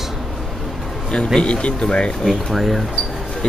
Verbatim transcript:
Yang V eighteen tu baik. Require